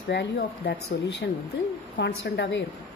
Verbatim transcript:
Value of that solution வந்து கான்ஸ்டண்ட்டாகவே இருக்கும்.